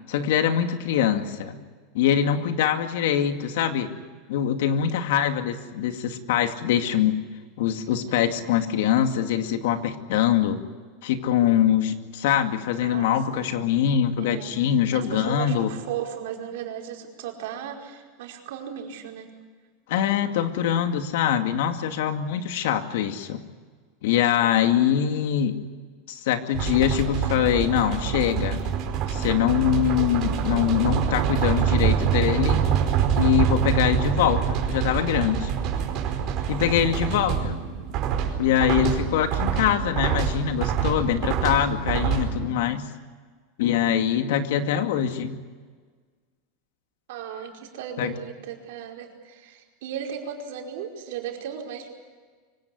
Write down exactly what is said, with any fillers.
Só que ele era muito criança. E ele não cuidava direito, sabe? Eu, eu tenho muita raiva desse- desses pais que deixam os, os pets com as crianças e eles ficam apertando, ficam, sabe, fazendo Ai, mal pro sim. cachorrinho, pro gatinho, As pessoas acham jogando. fofo, mas na verdade isso só tá machucando o bicho, né? É, torturando, sabe? Nossa, eu achava muito chato isso. E aí, certo dia, tipo, eu falei, não, chega. Você não, não, não tá cuidando direito dele e vou pegar ele de volta. Já tava grande. E peguei ele de volta. E aí ele ficou aqui em casa, né? Imagina, gostou, bem tratado, carinho e tudo mais. E aí tá aqui até hoje. Ai, que história Tá- bonita, cara. E ele tem quantos aninhos? Já deve ter uns mais.